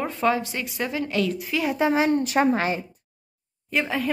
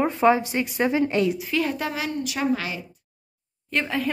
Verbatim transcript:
أربعة خمسة سبعة تمانية، فيها تمن شمعات. يبقى هنا